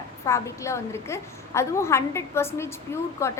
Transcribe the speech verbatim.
ஃபேப்ரிக்கில் வந்திருக்கு. அதுவும் hundred percentage pure cotton